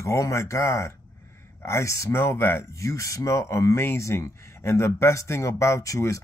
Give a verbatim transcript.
oh my God, I smell that. You smell amazing. And the best thing about you is